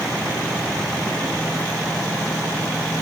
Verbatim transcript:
(no speech)